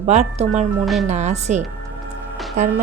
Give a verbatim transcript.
বার তোমার মনে না আসে তার